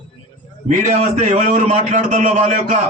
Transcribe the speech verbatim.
media వస్తే ఎవరెవరు మాట్లాడుతారో వాళ్ళ యొక్క